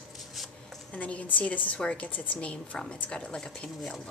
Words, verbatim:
And then you can see this is where it gets its name from. It's got like a pinwheel look.